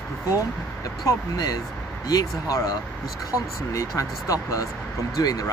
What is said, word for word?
to perform. The problem is, the Yetzer Hara was constantly trying to stop us from doing the